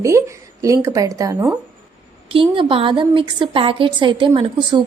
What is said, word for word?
Link పెడతాను. King బాదం mix packets అయితే మనకు